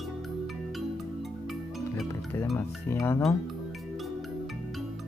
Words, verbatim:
Le apreté demasiado.